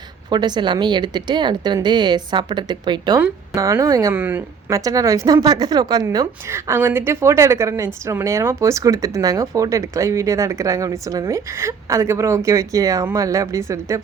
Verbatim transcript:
Photos எல்லாமே எடுத்துகிட்டு அடுத்து வந்து சாப்பிட்றதுக்கு போயிட்டோம். நானும் எங்கள் மச்சனார் ஒய்ஃப் தான் பக்கத்தில் உட்காந்துருந்தோம். அவங்க வந்துட்டு ஃபோட்டோ எடுக்கிறேன்னு நினச்சிட்டு ரொம்ப நேரமாக போஸ்ட் கொடுத்துட்டு இருந்தாங்க. ஃபோட்டோ எடுக்கல, வீடியோ தான் எடுக்கிறாங்க அப்படின்னு சொன்னதுமே அதுக்கப்புறம் ஓகே ஓகே ஆமாம் இல்லை அப்படின்னு சொல்லிட்டு